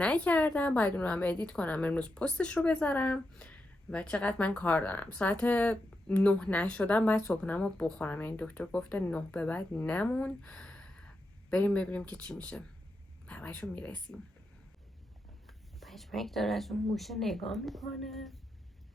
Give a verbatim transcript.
نکردم، باید اون رو هم ادیت کنم، امروز پستش رو بذارم و چقدر من کار دارم. ساعت نه نشدم باید صبحونم رو بخورم، یعنی دکتر گفته نه به بعد نمون، بریم ببینیم که چی میشه. همه‌شو میرسیم. پشمک داره از اون موشه نگاه میکنه.